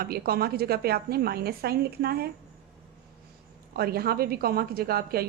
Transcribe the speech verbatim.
अब ये कॉमा की जगह पे आपने माइनस साइन लिखना है और यहाँ पे भी कॉमा की जगह आप क्या